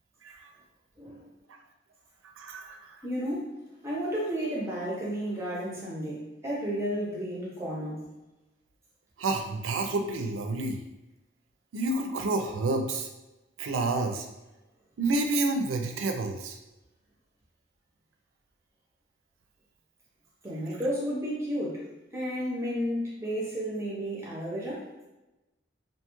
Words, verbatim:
You know, I want to create a balcony garden someday, a real green corner. Ah, that would be lovely. You could grow herbs, flowers, maybe even vegetables. Tomatoes would be cute, and mint, basil, maybe aloe vera.